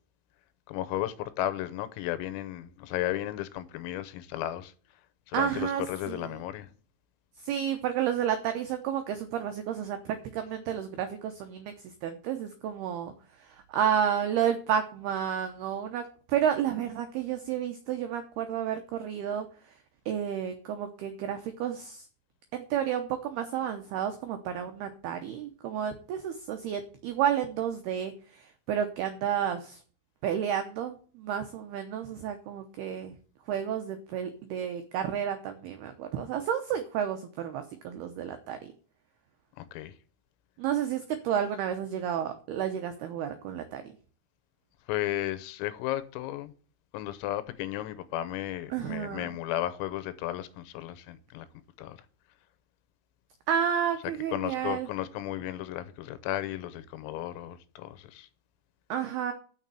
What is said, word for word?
Como juegos portables, ¿no? Que ya vienen, o sea, ya vienen descomprimidos, instalados. Solamente los Ajá, corres desde la sí. memoria. Sí, porque los del Atari son como que súper básicos, o sea, prácticamente los gráficos son inexistentes, es como ah, lo del Pac-Man o una... Pero la verdad que yo sí he visto, yo me acuerdo haber corrido eh, como que gráficos en teoría un poco más avanzados como para un Atari, como de esos así, en- igual en dos D, pero que andas peleando más o menos, o sea, como que juegos de, pel- de carrera también me acuerdo, o sea, son su- juegos súper básicos los del Atari. Ok. No sé si es que tú alguna vez has llegado, la llegaste a jugar con la Atari. Pues he jugado todo. Cuando estaba pequeño, mi papá me, me, me Ajá. emulaba juegos de todas las consolas en, en la computadora. O Ah, sea qué que conozco, genial. conozco muy bien los gráficos de Atari, los del Commodore, todos esos. Ajá.